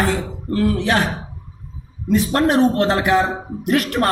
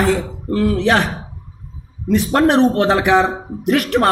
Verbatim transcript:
आहे. याला निष्पन्न रूप वदलकार दृष्ट